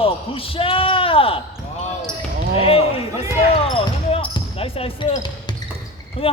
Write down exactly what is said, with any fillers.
굿샷! 에이, 됐어. 현우 형. 나이스, 나이스.